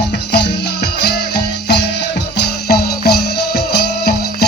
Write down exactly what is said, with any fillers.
(no speech)